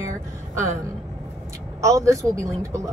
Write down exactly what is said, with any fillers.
Um, all of this will be linked below.